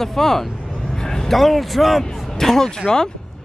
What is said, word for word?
the phone? Donald Trump. Donald Trump?